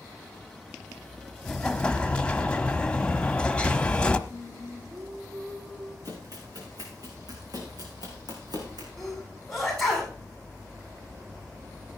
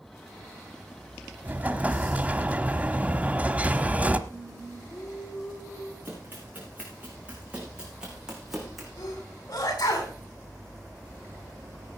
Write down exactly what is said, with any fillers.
(no speech)